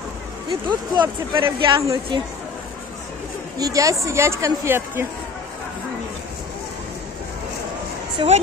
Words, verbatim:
І тут хлопці перевдягнуті. Їдять, сидять конфетки. Сьогодні